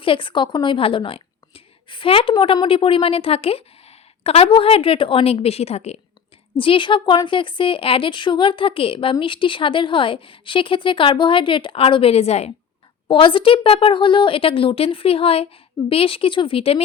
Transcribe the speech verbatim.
Flakes কখনোই ভালো নয়। ফ্যাট মোটামুটি পরিমাণে থাকে, কার্বোহাইড্রেট অনেক বেশি থাকে। যেসব কর্নফ্লেক্সে অ্যাডেড সুগার থাকে বা মিষ্টি স্বাদের হয় সেক্ষেত্রে কার্বোহাইড্রেট আরও বেড়ে যায়। পজিটিভ ব্যাপার হলো এটা গ্লুটেন ফ্রি হয়, বেশ কিছু ভিটামিন